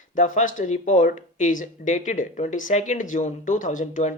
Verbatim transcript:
The first report is dated twenty-second June two thousand twenty.